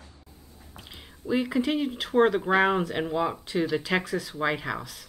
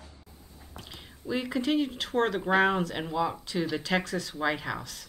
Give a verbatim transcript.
We continued to tour the grounds and walked to the Texas White House.